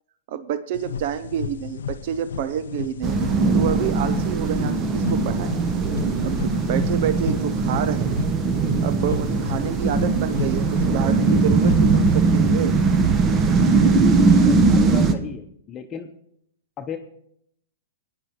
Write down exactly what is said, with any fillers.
अब बच्चे जब जाएंगे ही नहीं, बच्चे जब पढ़ेंगे ही नहीं, तो अभी आलसी हो गए ना कि किसको पढ़ाएं। अब बैठे बैठे जो खा रहे हैं, अब उन्हें खाने की आदत बन गई है, तो सुधारने की जरूरत नहीं करती है। बात सही है, लेकिन अब एक